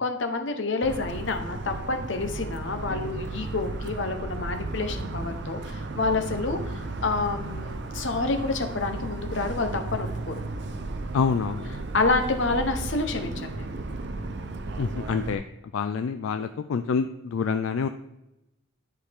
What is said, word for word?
కొంతమంది రియలైజ్ అయినా, తప్పని తెలిసినా వాళ్ళు ఈగోకి, వాళ్ళకున్న మ్యానిప్యులేషన్ పవర్‌తో వాళ్ళసలు ఆహ్, సారీ కూడా చెప్పడానికి ముందుకు రారు. వాళ్ళు తప్పని ఒప్పుకోరు. అవునవును. అలాంటి వాళ్ళని అస్సలు క్షమించను నేను. హుహు. అంటే వాళ్ళని వాళ్ళతో కొంచెం దూరంగానే